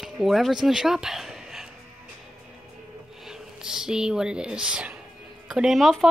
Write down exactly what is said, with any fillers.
whatever's in the shop. Let's see what it is. Codename Alpha.